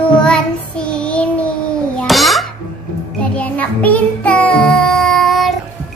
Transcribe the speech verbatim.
Tuan sini ya, dari anak pintar.